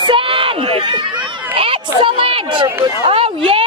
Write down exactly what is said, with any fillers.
Excellent! Oh, yeah!